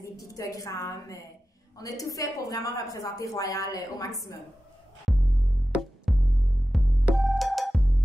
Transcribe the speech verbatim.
des pictogrammes. On a tout fait pour vraiment représenter Royal au maximum.